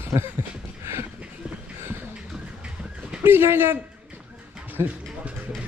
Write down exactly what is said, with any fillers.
Free Thailand